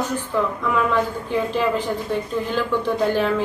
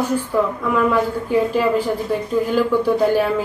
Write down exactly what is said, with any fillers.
অসুস্থ আমার মা যদি কেউ টিয়া পয়সা যদি একটু হেল্প করতো তাহলে আমি